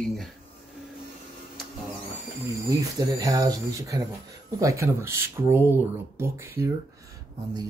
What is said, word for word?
uh, relief that it has. These are kind of a, look like kind of a scroll or a book here on the